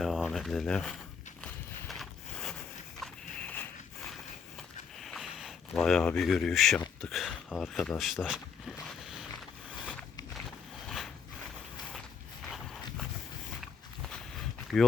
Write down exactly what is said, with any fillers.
Devam edelim. Bayağı bir yürüyüş yaptık arkadaşlar.